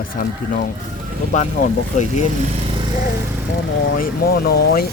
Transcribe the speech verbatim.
ซ้ำพี่น้องเพราะบ้านเฮาบ่เคยเห็นหม้อน้อยหม้อน้อย